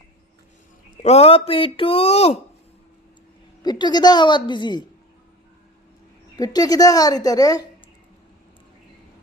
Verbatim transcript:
ও পিট্টু পিট্টু কিতা খাওয়াত বিজি পিট্টু কিতা খাওয়ার ইতা রে